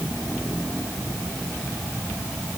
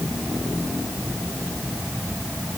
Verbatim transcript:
(no speech)